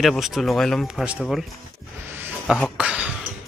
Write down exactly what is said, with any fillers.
এটা বস্তু লগাই লম ফার্স্ট অফ অল আহক